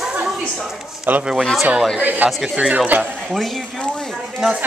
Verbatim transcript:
I love it when you tell like ask a three-year-old that. What are you doing? Nothing.